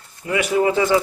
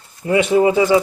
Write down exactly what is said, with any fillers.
No es su botella.